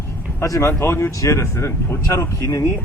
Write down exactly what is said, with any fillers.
하지만 더 뉴 지엘에스는 교차로 기능이